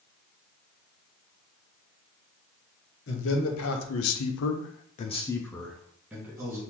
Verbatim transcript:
And then the path grew steeper and steeper, and